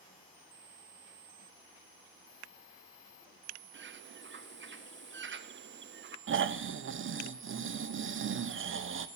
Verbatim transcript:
(no speech)